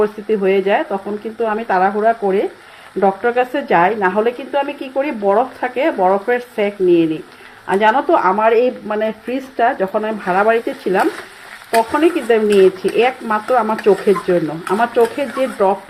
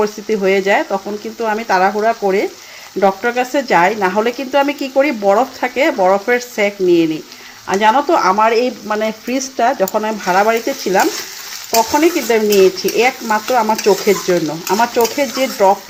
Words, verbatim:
পরিস্থিতি হয়ে যায় তখন কিন্তু আমি তাড়াহুড়া করে ডক্টর কাছে যাই, না হলে কিন্তু আমি কি করি বরফ থাকে বরফের সেক নিয়ে নিই। আর জানো তো আমার এই মানে ফ্রিজটা যখন আমি ভাড়া বাড়িতে ছিলাম তখনই কিন্তু আমি নিয়েছি একমাত্র আমার চোখের জন্য। আমার চোখের যে ড্রপটা